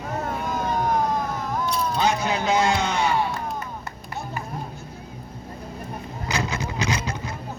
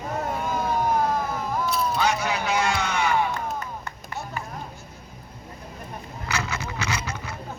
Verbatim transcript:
माशाल्लाह